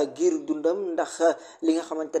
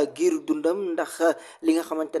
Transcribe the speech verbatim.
giir dundam ndax li nga xamante